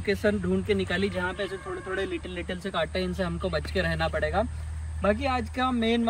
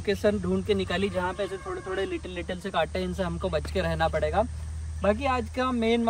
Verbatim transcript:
Location ढूंढ के निकाली जहाँ पे ऐसे थोड़े थोड़े लिटिल लिटिल से कांटे, इनसे हमको बच के रहना पड़ेगा। बाकी आज का मेन